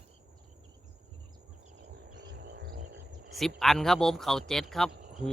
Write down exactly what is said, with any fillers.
สิบอันครับผมเข่าเจ็ดครับ